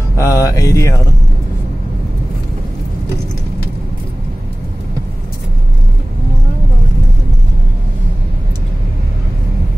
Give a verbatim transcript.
Area ആണ്.